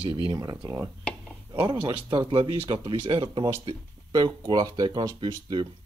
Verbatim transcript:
viinimarjataloja. Arvasanaksi täällä tulee viisi kautta viisi ehdottomasti. Peukku lähtee kans pystyy.